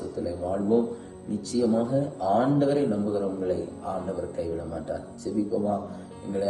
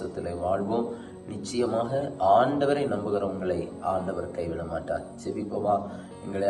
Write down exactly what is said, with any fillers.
வாழ்வோம். நிச்சயமாக ஆண்டவரை நம்புகிறவங்களை ஆண்டவர் கைவிட மாட்டார். ஜெபிப்போமா. எங்களை